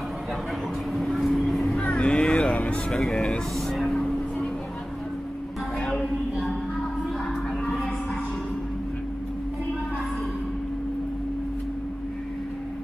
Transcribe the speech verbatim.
Ini rame sekali guys.